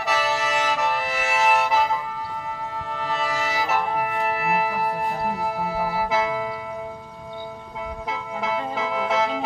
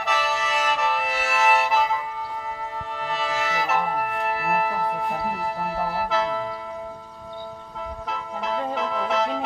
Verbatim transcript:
(no speech)